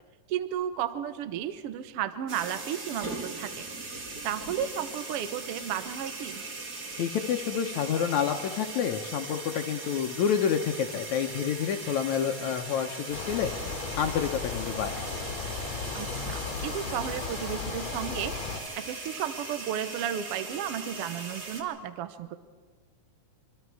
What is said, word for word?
কিন্তু কখনো যদি শুধু সাধারণ আলাপেই সীমাবদ্ধ থাকে, তাহলে সম্পর্ক এগোতে বাধা হয় কি? এই ক্ষেত্রে শুধু সাধারণ আলাপে থাকলে সম্পর্কটা কিন্তু দূরে দূরে থেকে যায়। তাই ধীরে ধীরে খোলামেলা আহ, হওয়ার সুযোগ দিলে আন্তরিকতা কিন্তু বাড়ে। আচ্ছা, এই যে শহরের প্রতিবেশীদের সঙ্গে একটা সুসম্পর্ক গড়ে তোলার উপায়গুলো আমাকে জানানোর জন্য আপনাকে অসংখ্য